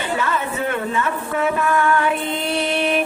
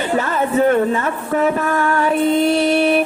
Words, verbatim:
लाजू नको बाई.